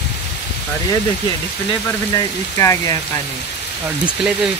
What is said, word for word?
और ये देखिए डिस्प्ले पर भी लाइट इसका आ गया है पानी, और डिस्प्ले पे भी